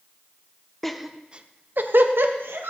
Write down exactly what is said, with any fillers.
(no speech)